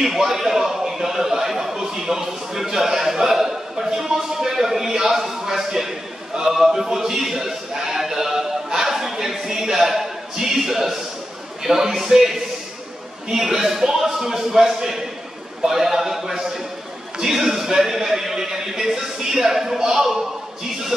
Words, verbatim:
worried about eternal life. Of course, he knows the scripture as well. But he wants to kind of really ask this question uh, before Jesus. And uh, as we can see that Jesus, you know, he says, he responds to his question by another question. Jesus is very, very unique. And you can just see that throughout Jesus'